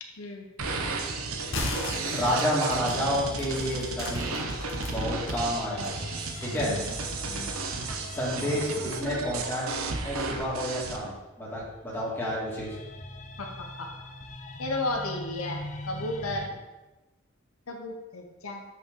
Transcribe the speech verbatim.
राजा महाराजाओं के बहुत काम आया, ठीक है। संदेश इसमें पहुंचा है सुबह हो या शाम, बता बताओ क्या है वो चीज। ये तो बहुत इजी है, कबूतर कबूतर जा